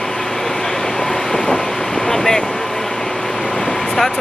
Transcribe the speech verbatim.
Mabek. Starts